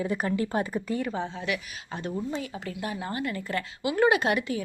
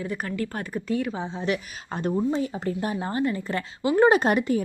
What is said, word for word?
கண்டிப்பாக அதுக்கு தீர்வாகாது. அது உண்மை அப்படின்னு தான் நான் நினைக்கிறேன். உங்களோட கருத்து